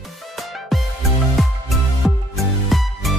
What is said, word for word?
(no speech)